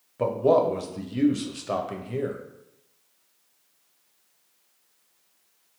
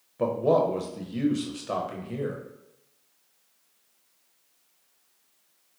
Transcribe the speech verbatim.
But what was the use of stopping here?